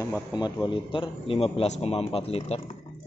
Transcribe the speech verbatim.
empat koma dua liter, lima belas koma empat liter.